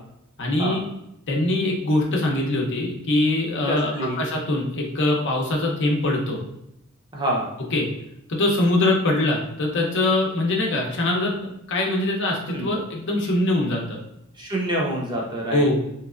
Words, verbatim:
आणि हां. त्यांनी एक गोष्ट सांगितली होती, की अ, कसली? आकाशातून एक पावसाचा थेंब पडतो. हां. ओके. तर तो समुद्रात पडला, तर त्याचं म्हणजे नाही का क्षणार्धात काय म्हणजे त्याचं अस्तित्व हं. एकदम शून्य होऊन जातं. शून्य होऊन जातं. राइट. हो.